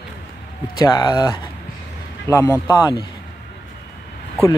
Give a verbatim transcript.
بتاع لا مونتاني. كل